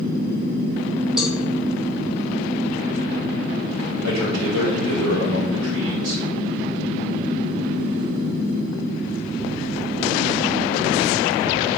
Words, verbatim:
I try to dither and dither among the trees.